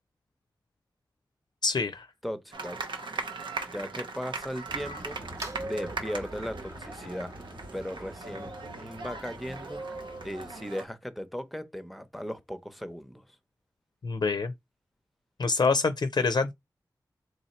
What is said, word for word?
Sí. tóxicas, ya que pasa el tiempo, de, pierde la toxicidad, pero recién va cayendo, eh, si dejas que te toque, te mata a los pocos segundos. Ve. Está bastante interesante.